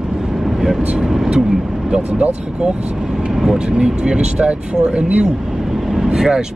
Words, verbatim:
Je hebt toen dat en dat gekocht. Wordt het niet weer eens tijd voor een nieuw grijs